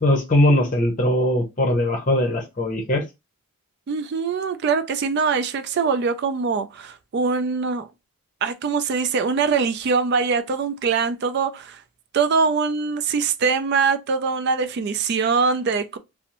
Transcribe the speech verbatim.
Entonces, cómo nos entró por debajo de las cobijas. Ujú, claro que sí, no, el Shrek se volvió como un, ay, ¿cómo se dice? Una religión, vaya, todo un clan, todo, todo un sistema, toda una definición de